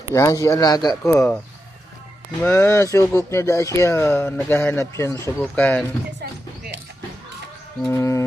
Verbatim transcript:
Yan si alaga ko. Masugok na da siya. Naghahanap siya ng sugukan. Hmm.